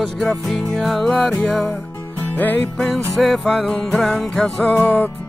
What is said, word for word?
Sgraffignà all'aria e i pensi fanno un gran casotto.